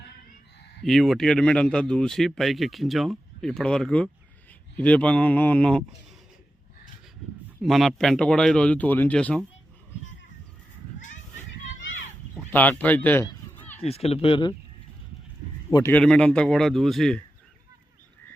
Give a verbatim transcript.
ఈ ఒట్టిగడ్డి మీద అంతా దూసి పైకి ఎక్కించాం. ఇప్పటివరకు ఇదే పనిలో ఉన్నాం. మన పెంట కూడా ఈరోజు తోలించేసాం. ట్రాక్టర్ అయితే తీసుకెళ్ళిపోయారు. ఒట్టిగడ్డి మీద అంతా కూడా దూసి